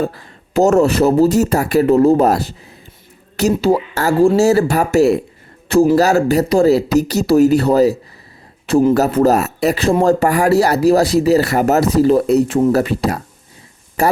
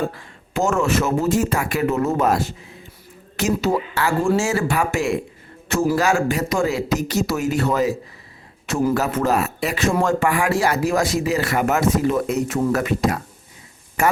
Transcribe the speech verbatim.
পরশ বুঝি থাকে ডলুবাস, কিন্তু আগুনের ভাপে চুঙ্গার ভেতরে টিকি তৈরি হয় চুঙ্গা পুড়া। একসময় পাহাড়ি আদিবাসীদের খাবার ছিল এই চুঙ্গা পিঠা।